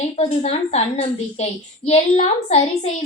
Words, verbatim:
நினைப்பதுதான் தன்னம்பிக்கை. எல்லாம் சரி செய்து